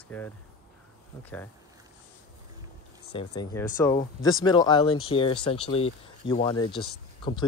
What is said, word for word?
Good. Okay. Same thing here. So this middle island here, essentially, you want to just completely